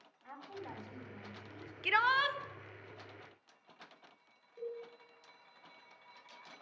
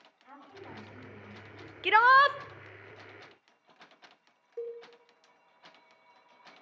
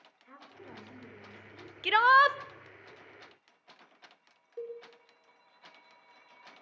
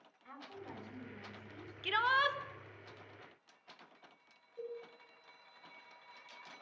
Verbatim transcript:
Get off!